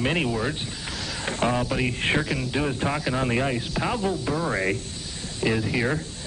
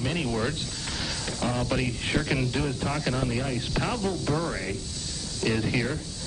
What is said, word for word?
many words, uh, but he sure can do his talking on the ice. Pavel Bure is here.